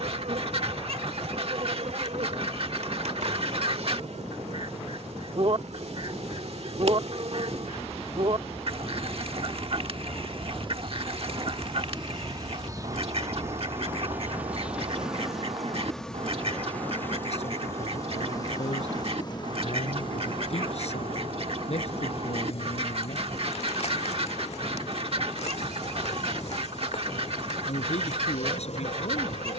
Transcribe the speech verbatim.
En deze tour is het weer gewoon